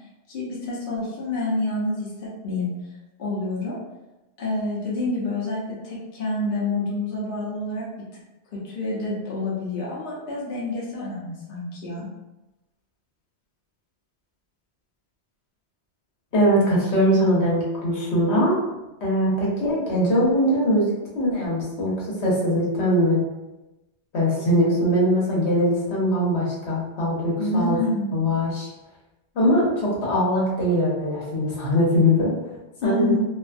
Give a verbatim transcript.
ki bir ses olsun ve hani yalnız hissetmeyeyim oluyorum. Eee, dediğim gibi özellikle tekken ve modumuza bağlı olarak bir tık kötüye de olabiliyor ama biraz dengesi önemli sanki ya. Evet, katılıyorum sana denge konusunda. Ee, peki gece olunca müzik dinleyen misin yoksa sessizlikten mi besleniyorsun? Benim mesela genel listem bambaşka. Daha duygusal, yavaş ama çok da ağlak değil öyle film sahnesi gibi. Sen